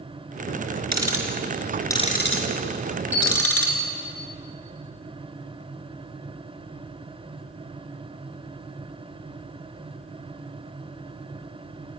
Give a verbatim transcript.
(no speech)